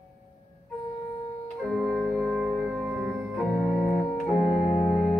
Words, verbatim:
(no speech)